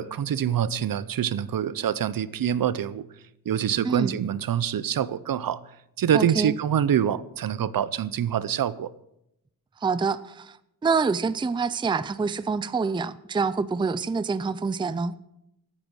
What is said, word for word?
空气净化器呢，确实能够有效降低 P M 二点五，尤其是关紧嗯门窗时效果更好。记得定期，OK，更换滤网，才能够保证净化的效果。好的。那有些净化器啊，它会释放臭氧，这样会不会有新的健康风险呢？